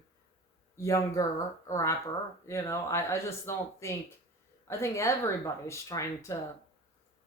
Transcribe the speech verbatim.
younger rapper. You know, I, I just don't think, I think everybody's trying to